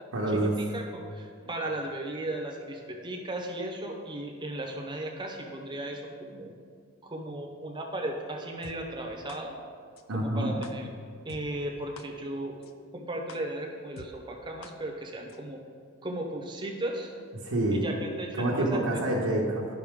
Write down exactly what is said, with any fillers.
chiquitica co- para las bebidas, las crispeticas y eso, y en la zona de acá sí pondría eso como, como una pared así medio atravesada, como para Ajá. tener, eh, porque yo comparto la idea de como de los sofacamas, pero que sean como, como pufcitos, y ya Sí, que el techo es como más tipo casa alto, de Jacob.